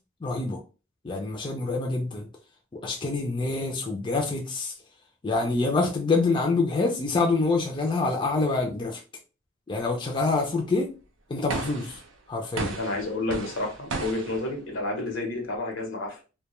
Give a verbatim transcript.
رهيبة. يعني المشاهد مرعبة جدا، وأشكال الناس والجرافيكس. يعني يا بخت بجد إن عنده جهاز يساعده إن هو يشغلها على أعلى جرافيك. يعني لو تشغلها على فور كيه أنت محظوظ حرفيا. انا عايز اقول لك بصراحه، من وجهه نظري الالعاب اللي زي دي اللي اتعمل على جهاز معفن.